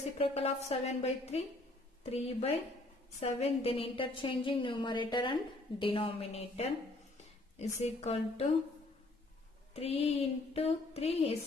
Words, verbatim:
reciprocal of seven by three, three by seven, then interchanging numerator and denominator is equal to three into three is